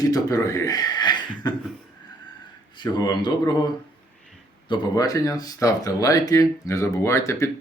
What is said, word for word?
Ті-то пироги. Всього вам доброго. До побачення. Ставте лайки. Не забувайте підписуватися.